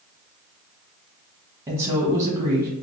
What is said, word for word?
And so it was agreed